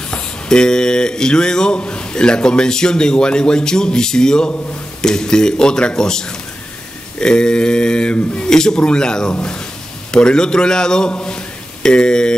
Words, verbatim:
Eh, y luego la convención de Gualeguaychú decidió este, otra cosa. Eh, eso por un lado. Por el otro lado, eh,